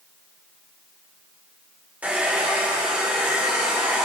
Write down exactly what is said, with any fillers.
(no speech)